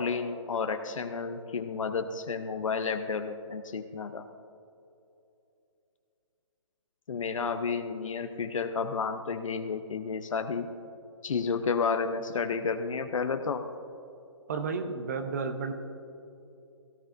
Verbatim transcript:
Colin और x M L की मदद से मोबाइल ऐप डेवलपमेंट सीखना था। तो मेरा अभी नियर फ्यूचर का प्लान तो यही है कि ये सारी चीज़ों के बारे में स्टडी करनी है पहले तो। और भाई वेब डेवलपमेंट